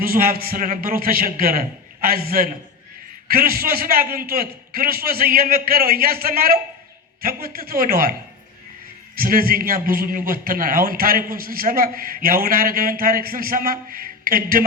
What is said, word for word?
ብዙ ሀብት ስለነበረው ተቸገረ፣ አዘነ። ክርስቶስን አግኝቶት ክርስቶስ እየመከረው እያስተማረው ተጎተተ ወደኋላ። ስለዚህ እኛ ብዙ የሚጎተናል። አሁን ታሪኩን ስንሰማ የአቡነ አረጋዊን ታሪክ ስንሰማ ቅድም